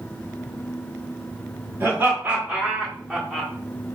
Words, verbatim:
Ha ha ha ha!